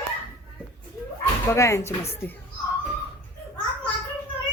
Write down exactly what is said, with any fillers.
बघा यांची मस्ती.